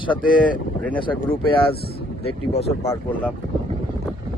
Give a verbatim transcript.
সাথে রেনেসা গ্রুপে আজ দেড়টি বছর পার করলাম।